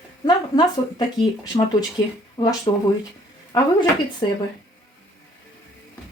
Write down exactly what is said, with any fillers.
Нас от такі шматочки влаштовують, а ви вже під себе.